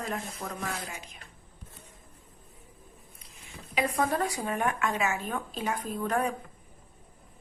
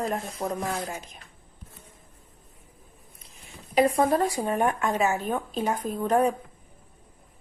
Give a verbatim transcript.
de la reforma agraria. El Fondo Nacional Agrario y la figura de